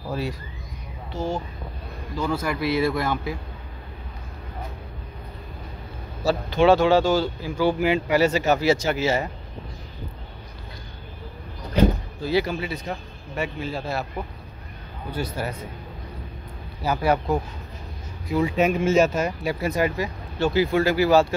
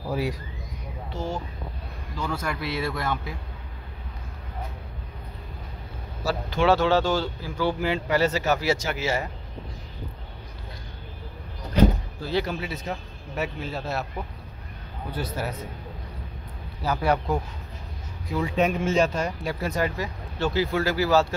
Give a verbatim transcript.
और ये तो दोनों साइड पे ये देखो यहाँ पे, पर थोड़ा थोड़ा तो इम्प्रूवमेंट पहले से काफ़ी अच्छा किया है। तो ये कंप्लीट इसका बैग मिल जाता है आपको कुछ इस तरह से। यहाँ पे आपको फ्यूल टैंक मिल जाता है लेफ्ट हैंड साइड पे, जो कि फुल टैंक की बात